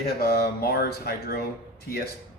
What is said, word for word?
They have a Mars Hydro T S